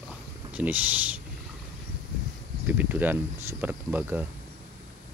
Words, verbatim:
jenis bibit durian super tembaga.